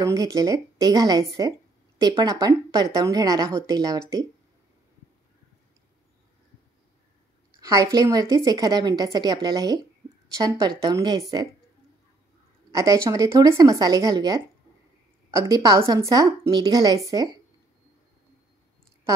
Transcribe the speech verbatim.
घेतलेले ते घालायचे, ते पण आपण परतवून घेणार आहोत तेलावरती. हाय फ्लेमवरतीच एखाद्या मिनिटासाठी आपल्याला हे छान परतवून घ्यायचे आहेत. आता याच्यामध्ये थोडेसे मसाले घालूयात. अगदी पाव चमचा मीठ घालायचे,